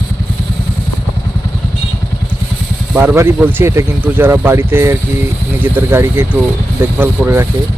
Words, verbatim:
বারবারই বলছি, এটা কিন্তু যারা বাড়িতে আর কি নিজেদের গাড়িকে একটু দেখভাল করে রাখে